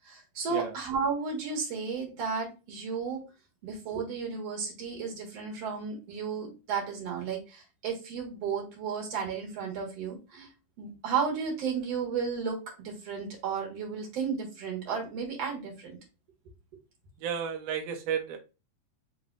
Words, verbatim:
So, Yeah. how would you say that you before the university is different from you that is now? Like, if you both were standing in front of you, how do you think you will look different, or you will think different, or maybe act different? Yeah, like I said,